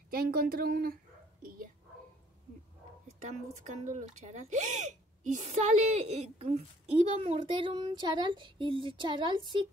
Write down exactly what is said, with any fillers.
Ya encontró una. Y ya. Están buscando los charal. Y sale, eh, iba a morder un charal. Y el charal sí